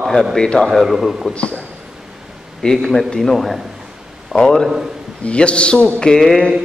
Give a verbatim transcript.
है, बेटा है, रूहुल कुद्स है, एक में तीनों हैं। और यस्सु के